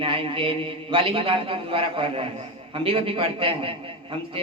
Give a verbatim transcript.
Nine ten वाली ही बात हम दोबारा पढ़ रहे हैं, हम भी कभी पढ़ते हैं। हम